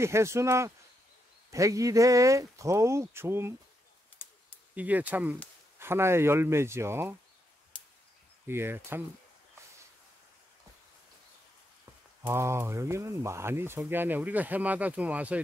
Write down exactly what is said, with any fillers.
해수나 백일해에 더욱 좋은, 이게 참 하나의 열매죠. 이게 참, 아, 여기는 많이 저기 하네. 우리가 해마다 좀 와서